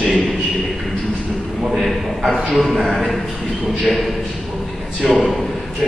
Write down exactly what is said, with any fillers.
semplice e più giusto e più moderno aggiornare il concetto di subordinazione. Cioè